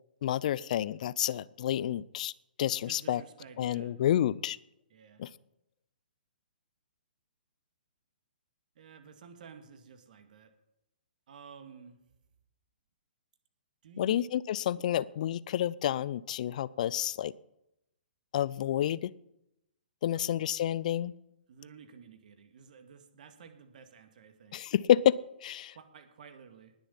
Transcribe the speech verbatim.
mother thing, that's a blatant disrespect and Disrespect, rude. yeah. Yeah, but sometimes it's just like that. Um, do What do you you think there's something that we could have done to help us, like, avoid the misunderstanding? literally communicating. This is this that's, like, the best answer, I think. Quite quite literally.